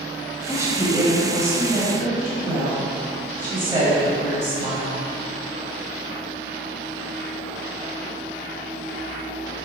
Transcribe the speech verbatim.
She ate was never well, she said with her smile.